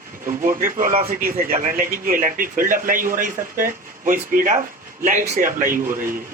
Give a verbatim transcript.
तो वो drift velocity से चल रहा है, लेकिन जो इलेक्ट्रिक फील्ड अप्लाई हो रही है सब पे वो स्पीड ऑफ लाइट से अप्लाई हो रही है।